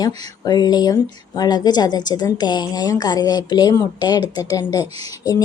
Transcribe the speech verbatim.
ഉള്ളിയും മുളക് ചതച്ചതും തേങ്ങയും കറിവേപ്പിലയും മുട്ട എടുത്തിട്ടുണ്ട്. ഇനി